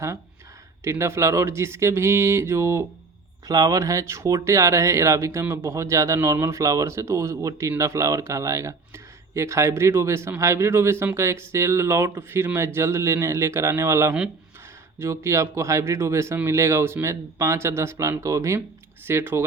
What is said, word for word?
था टिंडा फ्लावर। और जिसके भी जो फ्लावर हैं छोटे आ रहे हैं एराबिका में बहुत ज़्यादा नॉर्मल फ्लावर से, तो वो टिंडा फ्लावर कहलाएगा। एक हाइब्रिड ओवेसम, हाइब्रिड ओवेसम का एक सेल लॉट फिर मैं जल्द लेने लेकर आने वाला हूँ, जो कि आपको हाइब्रिड ओवेसम मिलेगा, उसमें पाँच या दस प्लांट का वो भी सेट होगा।